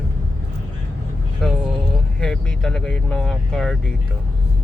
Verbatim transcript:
So heavy talaga yung mga car dito.